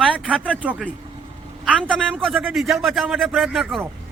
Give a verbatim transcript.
ખાતર ચોકડી. આમ તમે એમ કહો છો કે ડીઝલ બચાવવા માટે પ્રયત્ન કરો,